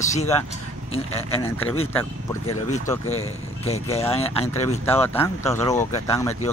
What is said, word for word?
siga en, en la entrevista, porque lo he visto que, que, que ha, ha entrevistado a tantos drogos que están metidos